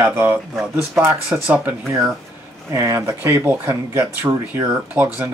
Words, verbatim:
Yeah, the, the, this box sits up in here, and the cable can get through to here. It plugs into